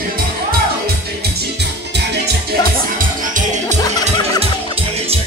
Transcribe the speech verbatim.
(no speech)